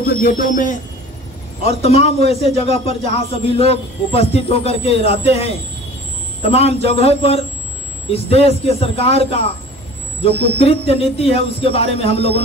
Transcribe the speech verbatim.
गेटों में और तमाम ऐसे जगह पर जहां सभी लोग उपस्थित होकर के रहते हैं, तमाम जगहों पर इस देश के सरकार का जो कुकृत्य नीति है उसके बारे में हम लोगों